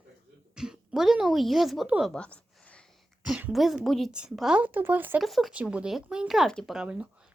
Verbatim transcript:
Буде новий ігра збудова вас. Ви будуть багато у вас ресурсів буде, як в Майнкрафті, правильно.